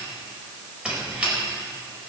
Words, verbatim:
(no speech)